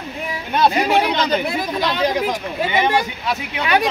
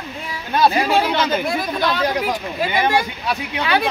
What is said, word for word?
ਅਸੀਂ ਕਿਉਂ